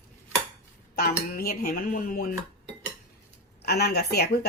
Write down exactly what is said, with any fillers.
ตำเฮ็ดให้มันมุนๆอันนั้นก็เสียบคือ